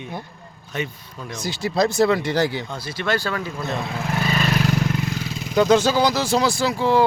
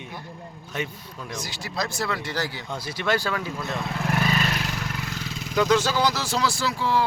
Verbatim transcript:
Sixty five seventy ना कि हाँ सिक्सटी फाइव सेवेंटी खंडे। तो दर्शक बंधु समस्त को